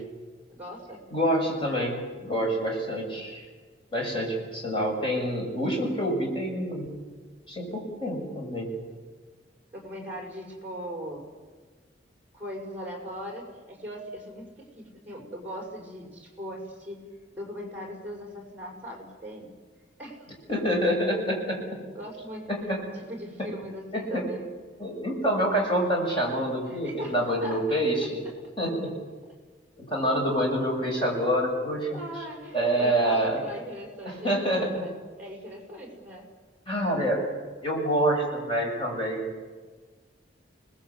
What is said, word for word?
Gosta? Gosto também, gosto bastante. Bastante, por sinal. Tem. O último que eu vi tem. Tem pouco tempo também. Documentário de, tipo, coisas aleatórias. É que eu, eu sou muito específica, assim, eu, eu gosto de, de, tipo, assistir documentários dos assassinatos, sabe, que tem. Eu gosto muito desse tipo de filmes assim também. Então, meu cachorro tá me chamando aqui, tem que dar banho no meu peixe. Tá na hora do banho do meu peixe agora, poxa. É... É interessante, né? Cara, eu gosto, velho, também.